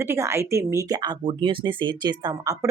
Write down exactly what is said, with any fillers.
మొదటిగా అయితే మీకే ఆ గుడ్ న్యూస్ని షేర్ చేస్తాము. అప్పుడు